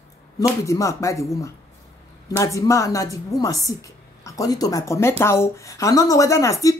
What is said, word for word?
No be the man by the woman. Now the man, now the woman sick. According to my commenter, I don't know whether I still